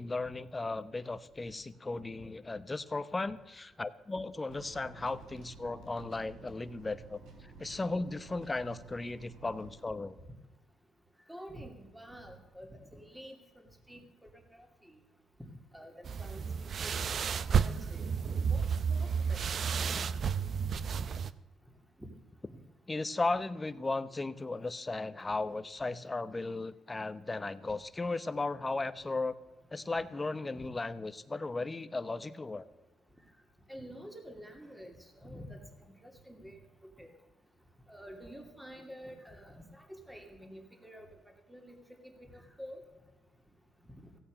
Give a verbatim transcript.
learning a bit of basic coding uh, just for fun. I want to understand how things work online a little better. It's a whole different kind of creative problem solving. Coding, wow, well, that's a leap from street photography. Uh, that sounds incredibly expansive. What's most of it? It started with wanting to understand how websites are built, and then I got curious about how apps work. It's like learning a new language, but a very uh, logical one. A logical language. Oh, that's an interesting way to put it. Uh, do you find it uh, satisfying when you figure out a particularly tricky bit of code?